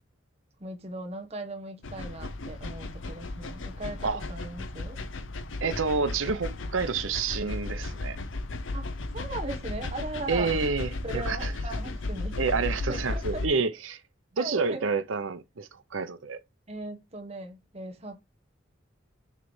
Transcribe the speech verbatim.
もう一度何回でも行きたいなって思うところですね。行かれたことあります？えっと、自分北海道出身ですね。あ、そうなんですね。あららら。ええよかったです。ええありがとうございます。いえいえ、どちら行かれたんですか、北海道で。えーっとね、えー札